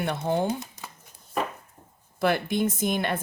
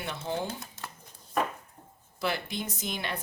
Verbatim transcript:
the home, but being seen as